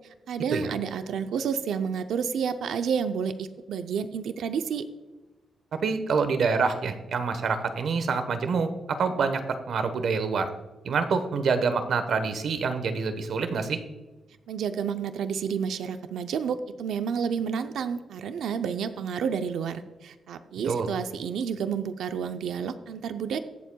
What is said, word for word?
Gitu Kadang ya. ada aturan khusus yang mengatur siapa aja yang boleh ikut bagian inti tradisi. Tapi kalau di daerah ya, yang masyarakat ini sangat majemuk atau banyak terpengaruh budaya luar, gimana tuh menjaga makna tradisi yang jadi lebih sulit nggak sih? Menjaga makna tradisi di masyarakat majemuk itu memang lebih menantang karena banyak pengaruh dari luar. Tapi Betul. situasi ini juga membuka ruang dialog antar budaya